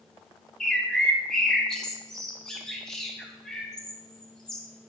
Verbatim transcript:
(no speech)